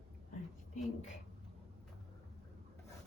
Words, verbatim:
I think